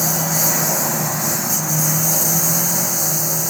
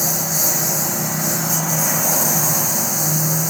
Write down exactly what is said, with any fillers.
(no speech)